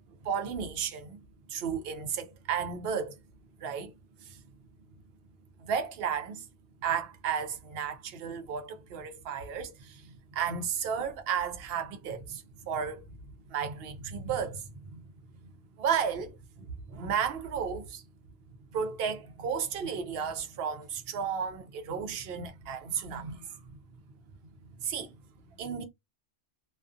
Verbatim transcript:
pollination through insect and birds, right? Wetlands act as natural water purifiers and serve as habitats for migratory birds, while mangroves protect coastal areas from storm, erosion, and tsunamis. See, India